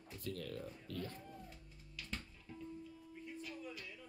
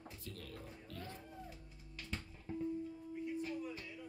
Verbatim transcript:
Fingerer via.